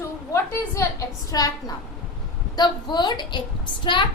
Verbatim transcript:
So what is your abstract noun? The word abstract